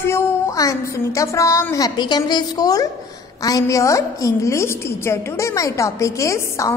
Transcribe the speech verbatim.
you. I am Sunita from Happy Cambridge School. I am your English teacher. Today my topic is sound